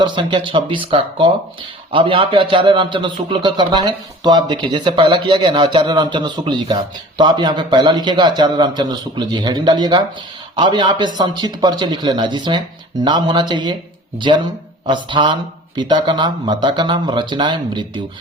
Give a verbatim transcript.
उत्तर संख्या छब्बीस का क। अब यहाँ पे आचार्य रामचंद्र शुक्ल का करना है तो आप देखिए जैसे पहला किया गया ना आचार्य रामचंद्र शुक्ल जी का, तो आप यहाँ पे पहला लिखिएगा आचार्य रामचंद्र शुक्ल जी, हेडिंग डालिएगा। अब यहाँ पे संक्षिप्त परिचय लिख लेना जिसमें नाम होना चाहिए, जन्म स्थान, पिता का नाम, माता का नाम, रचनाएं, मृत्यु।